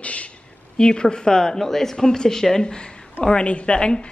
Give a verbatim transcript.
you prefer. Not that it's a competition or anything.